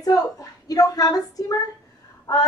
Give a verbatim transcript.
So you don't have a steamer?